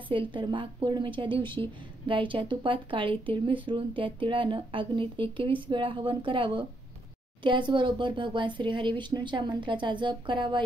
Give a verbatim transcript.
असेल तर माघ पौर्णिमेच्या दिवशी गायीच्या तुपात काळे तीळ मिसळून त्या तिळानं अग्नीत एकवीस वेळा हवन करावं। त्याचबरोबर भगवान श्री हरी विष्णूंच्या मंत्राचा जप करावा।